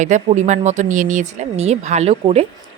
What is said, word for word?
ময়দা পরিমাণ মতো নিয়ে নিয়েছিলাম, নিয়ে ভালো করে